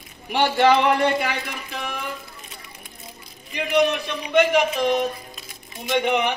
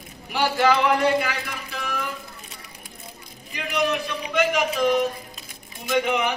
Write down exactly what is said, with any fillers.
मग गाववाले काय करतात? दीड दोन वर्ष मुंबईत जातात. मुंबई गावात